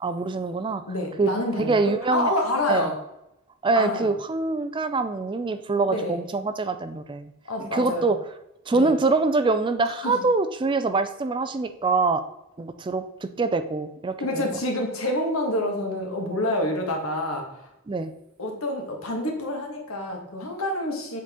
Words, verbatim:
아 모르시는구나. 네. 그 나는 되게 봄도 아 어 유명 예. 알아요. 예 그 알아요. 황가람 님이 불러 가지고 네. 엄청 화제가 된 노래. 아 그것도 맞아요. 저는 들어본 적이 없는데 음. 하도 주위에서 말씀을 하시니까 뭐 들어 듣게 되고 이렇게 근데 저 되는 것 같아요. 지금 제목만 들어서는 '어 몰라요.' 이러다가 네. 어떤 반딧불 하니까 그 황가름 씨